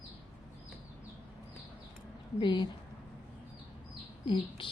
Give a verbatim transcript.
Bir, iki,